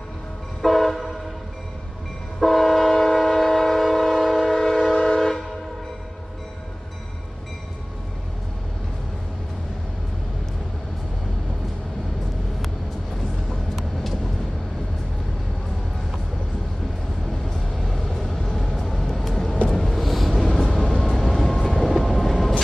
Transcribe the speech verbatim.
(no speech)